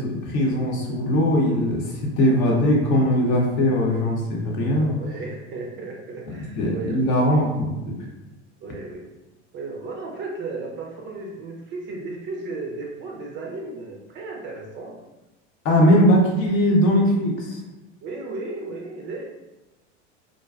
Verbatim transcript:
Prison sous l'eau, il s'est évadé. Comment il a fait, euh, j'en sais rien. C'est Ouais, hilarant. ouais, oui. Ouais, non, voilà, en fait, la, la plateforme Netflix, il diffuse euh, des fois des animes euh, très intéressants. Ah, même Baki, il est dans Netflix. Oui, oui, oui, il est.